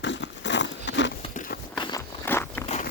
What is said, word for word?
(no speech)